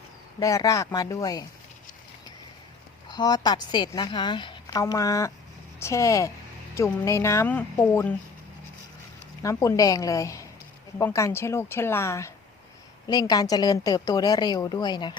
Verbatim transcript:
ได้รากมาด้วยพอตัดเสร็จนะคะเอามาแช่จุ่มในน้ำปูนน้ำปูนแดงเลยป้องกันเชื้อโรคเชื้อราเร่งการเจริญเติบโตได้เร็วด้วยนะคะ